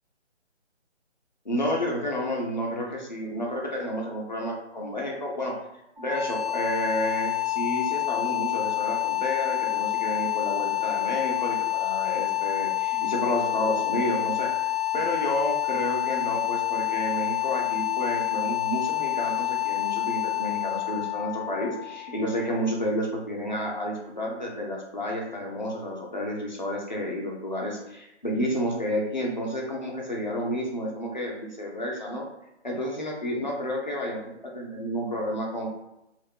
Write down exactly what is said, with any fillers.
No, yo creo que no, no, no creo que sí, no creo que tengamos algún problema con México. Bueno, de hecho, eh, sí, sí está hablando mucho de eso de la frontera, de que algunos se quieren ir por la vuelta de México, de que para este, irse para los Estados Unidos, no sé. Pero yo creo que no, pues porque México aquí, pues vemos muchos mexicanos aquí, hay muchos vi- mexicanos que visitan nuestro país y yo sé que muchos de ellos pues vienen a, a disfrutar desde las playas tan hermosas, a los hoteles, resorts que, y los lugares bellísimos que hay aquí, entonces como que sería lo mismo, es como que viceversa, ¿no? Entonces sí, no, no creo que vayamos a tener ningún problema con